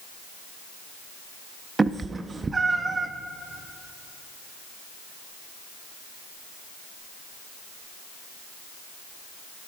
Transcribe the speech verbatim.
(no speech)